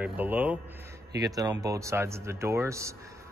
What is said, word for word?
Below, you get that on both sides of the doors.